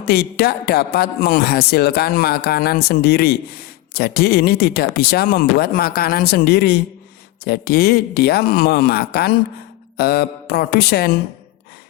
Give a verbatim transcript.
tidak dapat menghasilkan makanan sendiri. Jadi ini tidak bisa membuat makanan sendiri. Jadi dia memakan e, produsen.